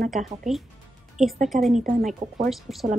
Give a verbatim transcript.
Una caja, ¿ok? Esta cadenita de Michael Kors por solamente